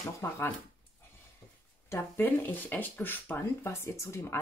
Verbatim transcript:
noch mal ran. Da bin ich echt gespannt, was ihr zu dem